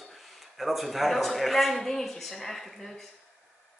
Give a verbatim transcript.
En dat vindt hij dan echt... Dat soort kleine dingetjes zijn eigenlijk het leukste.